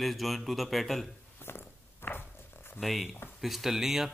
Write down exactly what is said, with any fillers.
is joined to the petal? नहीं, pistol नहीं, यहाँ